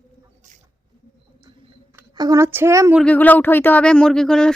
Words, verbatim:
এখন হচ্ছে মুরগিগুলো উঠাইতে হবে। মুরগিগুলো